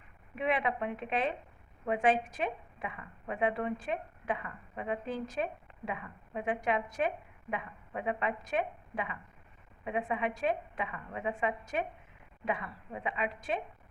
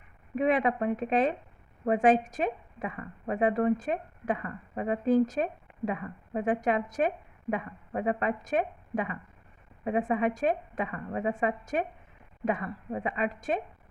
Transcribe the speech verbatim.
घेऊयात आपण इथे काय वजा एकचे दहा, वजा दोनचे दहा, वजा तीनचे दहा, वजा चारचे दहा, वजा पाचचे दहा, वजा सहाचे दहा, वजा सातचे दहा, वजा आठचे